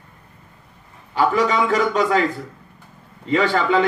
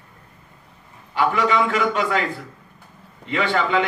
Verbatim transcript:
आपलं काम करत बसायचं. यश आपल्याला